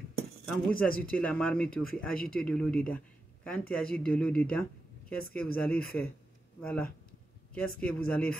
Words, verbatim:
Quand vous ajoutez la marmite au feu, ajoutez de l'eau dedans. Quand tu ajoutes de l'eau dedans, qu'est-ce que vous allez faire? Voilà. Qu'est-ce que vous allez faire?